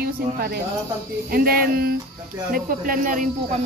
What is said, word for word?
Ayusin pa rin. And then, nagpa-plan na rin po kami